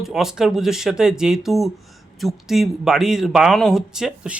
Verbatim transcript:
Oscar বুঝের সাথে যেহেতু চুক্তি বাড়ির বাড়ানো হচ্ছে, তো